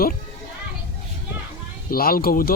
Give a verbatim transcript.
লাল কবুতর